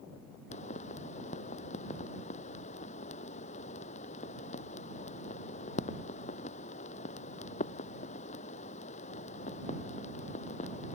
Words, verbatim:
(no speech)